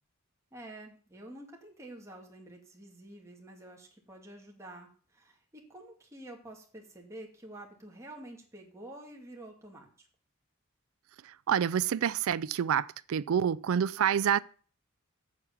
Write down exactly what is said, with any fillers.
É, eu nunca tentei usar os lembretes visíveis, mas eu acho que pode ajudar. E como que eu posso perceber que o hábito realmente pegou e virou automático? Olha, você percebe que o hábito pegou quando faz a